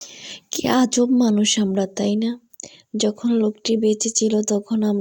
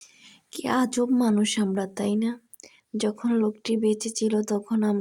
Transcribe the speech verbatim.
কি আজব মানুষ আমরা, তাই না? যখন লোকটি বেঁচে ছিল তখন আমরা